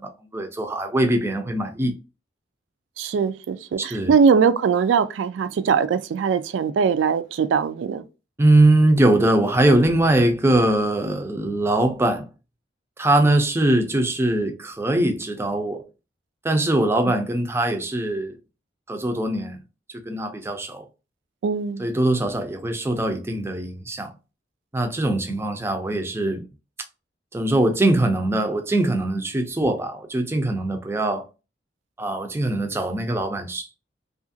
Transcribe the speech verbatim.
把工作也做好，还未必别人会满意。是是是，那是。你有没有可能绕开他，去找一个其他的前辈来指导你呢？嗯，有的，我还有另外一个老板，他呢是就是可以指导我，但是我老板跟他也是合作多年，就跟他比较熟，所以嗯。多多少少也会受到一定的影响。那这种情况下，我也是怎么说，我尽可能地我尽可能地去做吧，我就尽可能地不要啊，我尽可能地找那个老板是